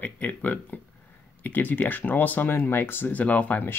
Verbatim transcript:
it, it, it gives you the extra normal summon, makes Zilao five machine.